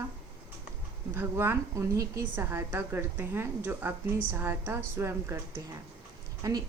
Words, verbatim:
भगवान उन्हीं की सहायता करते हैं जो अपनी सहायता स्वयं करते हैं। यानी